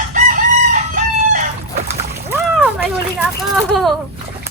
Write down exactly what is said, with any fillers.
Wow! May huli na ako!